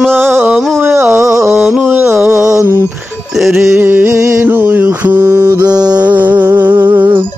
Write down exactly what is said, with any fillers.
Anam uyan uyan derin uykudan.